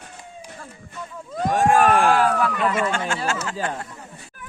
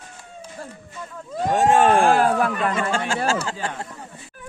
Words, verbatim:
Vâng,